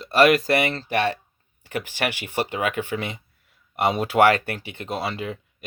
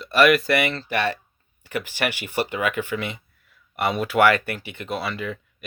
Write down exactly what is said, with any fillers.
The other thing that could potentially flip the record for me, um, which why I think they could go under,